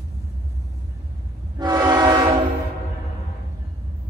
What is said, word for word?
(no speech)